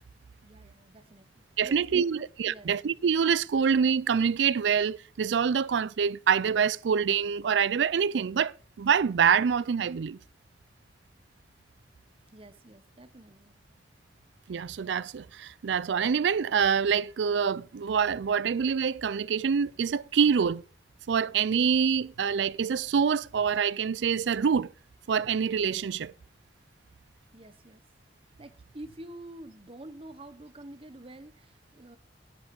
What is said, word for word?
Yeah, yeah, definitely. Because Definitely, you people, will- yeah, yeah, definitely you will scold me, communicate well, resolve the conflict either by scolding or either by anything, but by bad mouthing, I believe. yes, yes, definitely. Yeah, so that's that's all. And even uh, like uh, what, what I believe, like communication is a key role for any uh, like is a source, or I can say is a root for any relationship. Yes, yes. Like if you don't know how to communicate well, uh,